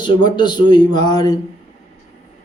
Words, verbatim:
सुबट सोई भार।